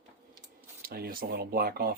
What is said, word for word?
I used a little black off